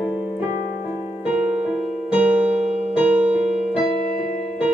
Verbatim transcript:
(no speech)